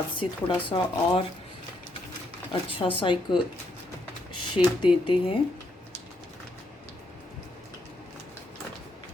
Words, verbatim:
से थोड़ा सा और अच्छा सा एक शेप देते हैं।